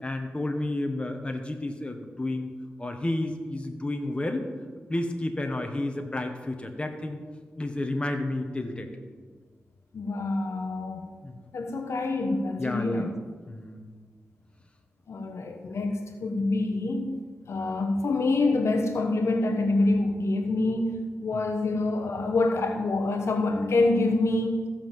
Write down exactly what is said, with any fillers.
and told me um, uh, Arjit is uh, doing or he is, is doing well. Please keep an eye. He is a bright future. That thing is uh, remind me till date. Wow, that's so kind. That's Yeah, really yeah. nice. Mhm. All right. Next would be uh, for me the best compliment that anybody gave me was, you know, uh, what I, uh, someone can give me